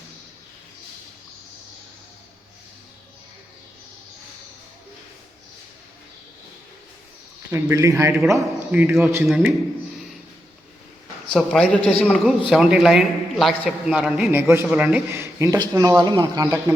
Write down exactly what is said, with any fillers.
Building height కూడా నీట్గా వచ్చిందండి. సో ప్రైస్ వచ్చేసి మనకు సెవెంటీ నైన్ ల్యాక్స్ చెప్తున్నారండి, నెగోషియబుల్ అండి. ఇంట్రెస్ట్ ఉన్న వాళ్ళు మన కాంటాక్ట్ నెంబర్